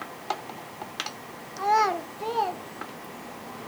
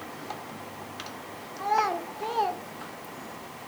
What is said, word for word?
I want this.